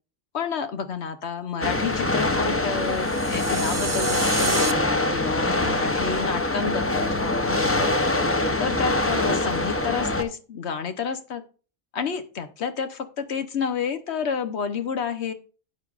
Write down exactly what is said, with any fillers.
पण अ, बघा ना, आता मराठी चित्रपट अ, या याबद्दल जर आपण बोलणार किंवा मराठी नाटकांबद्दल जेव्हा बोलणार, तर त्यात अ, संगीत तर असतेच, गाणे तर असतात आणि त्यातल्या त्यात फक्त तेच नव्हे, तर अ, बॉलिवूड आहे,